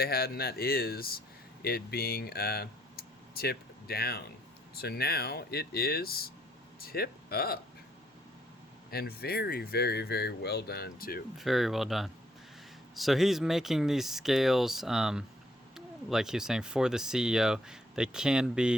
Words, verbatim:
they had, and that is it being uh, tip down. So now it is tip up. And very, very, very well done, too. Very well done. So he's making these scales, um, like he was saying, for the C E O. They can be